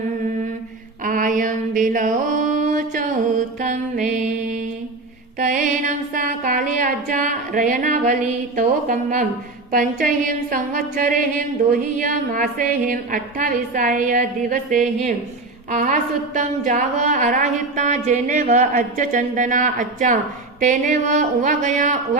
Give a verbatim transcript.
Ayam bilo chautham me Taenam sa kali aja rayanavali tokamam Panchahim samvatsarehim dohiya masehim अठ्ठावीसाय दिवसेहिम आहसुत्तम जाव अराहिता जेने व अज्ज चंदना अज्जा तेने व उवा गया